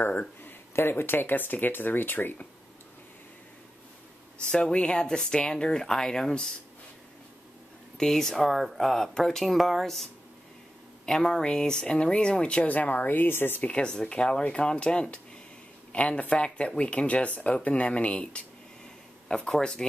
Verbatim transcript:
that it would take us to get to the retreat. So we had the standard items. These are uh, protein bars, M R Es, and the reason we chose M R Es is because of the calorie content and the fact that we can just open them and eat. Of course,